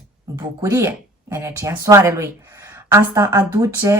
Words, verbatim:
bucurie, energia soarelui. Asta aduce